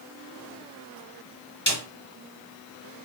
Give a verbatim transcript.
(no speech)